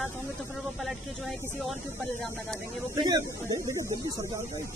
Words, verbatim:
होंगे तो फिर वो पलट के जो है किसी और के ऊपर इल्जाम लगा देंगे। वो देखिए दिल्ली सरकार का